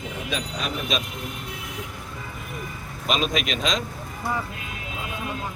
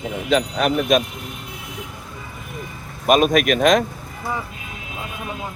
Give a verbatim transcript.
যান আপনি যান, ভালো থাকেন। হ্যাঁ।